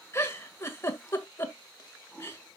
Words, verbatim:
(no speech)